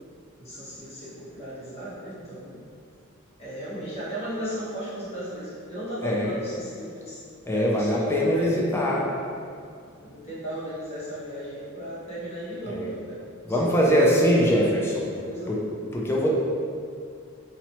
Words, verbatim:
Isso assim ser popularizado, né, então, é realmente é até uma ligação forte com os brasileiros, porque não estão falando É, só simples. é, É vale a só pena visitar. vou tentar organizar essa viagem aí para terminar em Milão É. aí, cara. Vamos fazer assim, Jefferson, Beleza? Por- porque eu vou